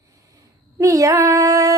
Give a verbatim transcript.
你呀